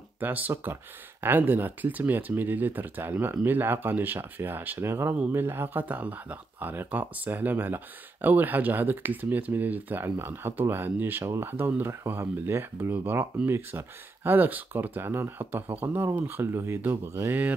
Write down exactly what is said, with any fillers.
تاع السكر. عندنا ثلاثمية مليلتر تاع الماء، ملعقة نشا فيها عشرين غرام وملعقة تاع اللحظة. طريقة سهلة مهلة. أول حاجة هذاك ثلاثمية مليلتر تاع الماء نحطو لها النشا واللحظة ونرحوها مليح بالبرا ميكسر. هذاك السكر تاعنا نحطه فوق النار ونخلوه يذوب غير